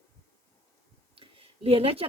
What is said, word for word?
เหรียญราช